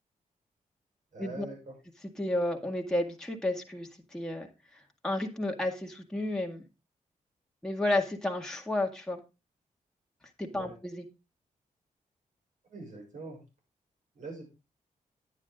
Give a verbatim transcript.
Mais bon, D'accord. c'était, heu, on était habitués parce que c'était, heu, un rythme assez soutenu et mmh, mais voilà, c'était un choix, tu vois? C'était pas Ouais. imposé. Oui, exactement. Là, c'est